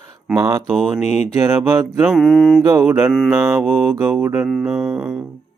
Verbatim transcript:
మాతోని జరభద్రం గౌడన్న ఓ గౌడన్న.